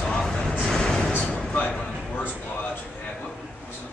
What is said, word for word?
Offense. This was probably one of the worst blowouts you had. What was it?